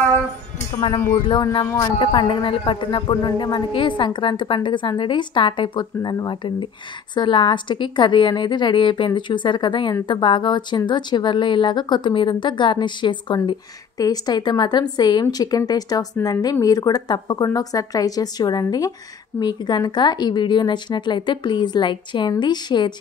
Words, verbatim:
ఇంకా మనం ఊర్లో ఉన్నాము అంటే పండుగ నెల పట్టినప్పటి నుండి మనకి సంక్రాంతి పండుగ సందడి స్టార్ట్ అయిపోతుంది అనమాట అండి. సో లాస్ట్కి కర్రీ అనేది రెడీ అయిపోయింది. చూసారు కదా ఎంత బాగా వచ్చిందో. చివరిలో ఇలాగ కొత్తిమీరంతో గార్నిష్ చేసుకోండి. టేస్ట్ అయితే మాత్రం సేమ్ చికెన్ టేస్ట్ వస్తుందండి. మీరు కూడా తప్పకుండా ఒకసారి ట్రై చేసి చూడండి. మీకు కనుక ఈ వీడియో నచ్చినట్లయితే ప్లీజ్ లైక్ చేయండి, షేర్ చేయండి.